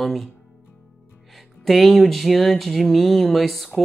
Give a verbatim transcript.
nome. Tenho diante de mim uma escolha